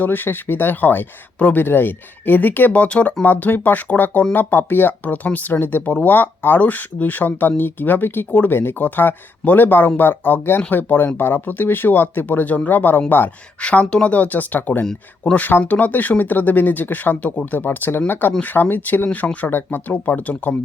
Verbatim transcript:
শেষ বিদায় হয় প্রবীর রায়ের। এদিকে বছর মাধ্যমিক পাশ করা কন্যা পাপিয়া প্রথম শ্রেণীতে পড়ুয়া আরুষ দুই সন্তান নিয়ে কীভাবে কী করবেন এই কথা বলে বারংবার অজ্ঞান হয়ে পড়েন পাড়া প্রতিবেশী ও আত্মীয় পরিজনরা বারংবার সান্ত্বনা দেওয়ার চেষ্টা করেন। কোনো সান্ত্বনাতেই সুমিত্রা দেবী নিজেকে শান্ত করতে পারছিলেন না, কারণ স্বামী ছিলেন সংসারের একমাত্র উপার্জনক্ষম